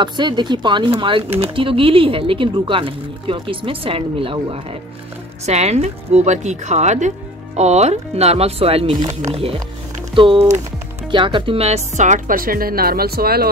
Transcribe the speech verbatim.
अब से देखिए पानी हमारा मिट्टी तो गीली है लेकिन रुका नहीं है क्योंकि इसमें सैंड मिला हुआ है। सैंड, गोबर की खाद और नॉर्मल सॉइल मिली हुई है। तो क्या करती हूँ मैं, साठ परसेंट है नॉर्मल सॉइल और